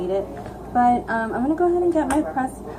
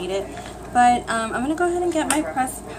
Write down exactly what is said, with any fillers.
it. But um, I'm going to go ahead and get my press